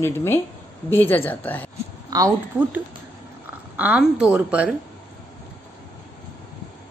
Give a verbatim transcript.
Unit में भेजा जाता है। आउटपुट आमतौर पर